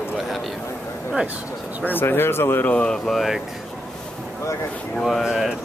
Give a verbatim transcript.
what have you. Nice. So here's a little of like what